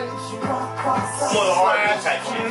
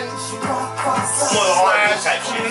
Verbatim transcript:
More R and B type shit.